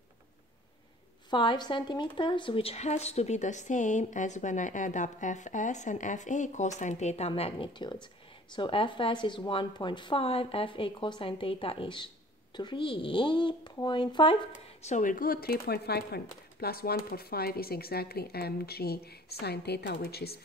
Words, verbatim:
five centimeters, which has to be the same as when I add up F S and F A cosine theta magnitudes. So F S is one point five, F A cosine theta is three point five. So we're good. three point five plus one point five is exactly mg sine theta, which is